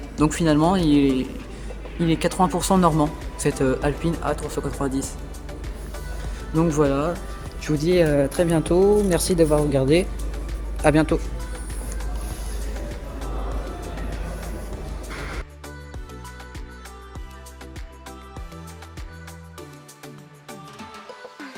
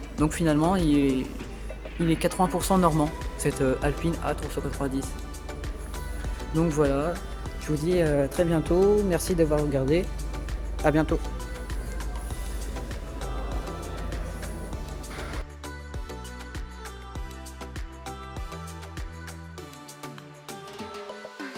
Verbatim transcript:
Donc finalement, il est, il est quatre-vingts pour cent normand, cette euh, Alpine A trois cent quatre-vingt-dix. Donc voilà, je vous dis à très bientôt, merci d'avoir regardé, à bientôt.